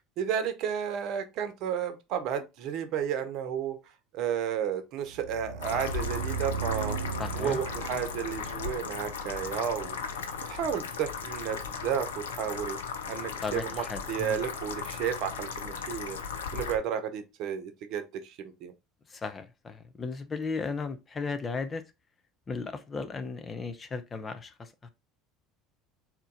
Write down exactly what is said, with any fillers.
لذلك آه، كانت آه، بالطبع التجربة هي أنه آآ تنشأ عادة جديدة، فهو صحيح. واحد الحاجة اللي زوينة هكايا، وتحاول تستافد منها بزاف، وتحاول أنك دير بطبيعة النمط الحال. ديالك وداك الشي يعقلك ماشي من بعد راه غادي ت يتقاد داك الشي مزيان. صحيح، صحيح. بالنسبة لي أنا بحال هاد العادات من الأفضل أن يعني تشاركها مع أشخاص